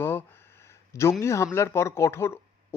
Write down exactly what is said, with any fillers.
জঙ্গি হামলার পর কঠোর